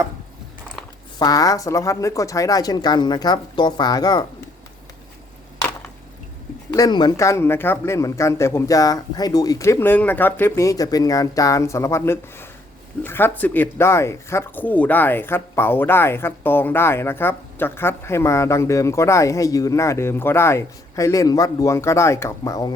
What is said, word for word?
ฝาสารพัดนึกก็ใช้ได้เช่นกันนะครับตัวฝาก็เล่นเหมือนกันนะครับเล่นเหมือนกันแต่ผมจะให้ดูอีกคลิปนึงนะครับคลิปนี้จะเป็นงานจานสารพัดนึกคัดสิบเอ็ดได้คัดคู่ได้คัดเป๋าได้คัดตองได้นะครับจะคัดให้มาดังเดิมก็ได้ให้ยืนหน้าเดิมก็ได้ให้เล่นวัดดวงก็ได้กลับมาเอา